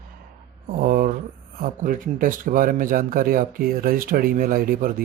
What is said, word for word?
और आपको written test के बारे में जानकारी आपकी रजिस्टर्ड ईमेल आईडी पर दी